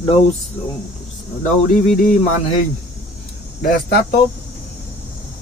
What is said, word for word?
đầu đầu đê vê đê màn hình, desktop